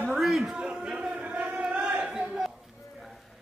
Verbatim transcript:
Marine!